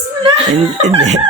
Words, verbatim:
Hindi.